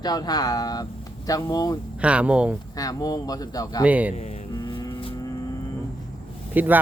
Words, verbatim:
เจ้าท่าจังโมงห้าโมงห้าโมงบ่สุดเจ้ากลับแม่นผิดว่า